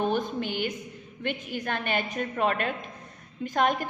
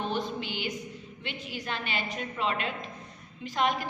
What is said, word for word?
रोज मेज which is a natural product. मिसाल के